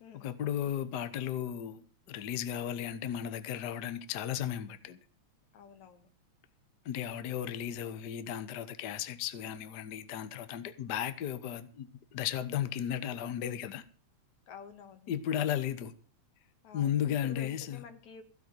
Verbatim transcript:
హుహు. ఒకప్పుడు పాటలు రిలీజ్ గావాలి అంటే మన దగ్గర రావడానికి చాలా సమయం పట్టేది. అవునవును. అంటే ఆడియో రిలీజ్ అవ్వి, దాని తర్వాత క్యాసెట్స్ గానివ్వండి, దాని తర్వాత అంటే బ్యాక్ ఒక దశాబ్దం కిందట అలా ఉండేది కదా! అవునవును. ఇప్పుడు అలా లేదు. అవును. ముందుగా ఇప్పుడు అంటే స వెంటనే మనకి